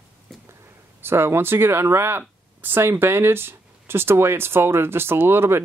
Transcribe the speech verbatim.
So once you get it unwrapped, same bandage, just the way it's folded, just a little bit